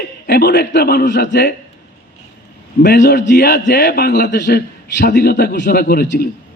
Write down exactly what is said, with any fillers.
এমন একটা মানুষ আছে মেজর জিয়া যে বাংলাদেশের স্বাধীনতা ঘোষণা করেছিলেন।